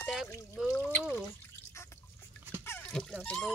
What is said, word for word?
That boo. That's a boo.